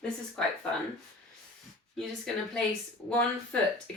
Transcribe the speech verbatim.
This is quite fun. You're just going to place one foot